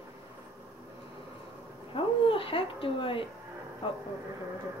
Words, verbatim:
How the heck do I... Oh, over here, over here.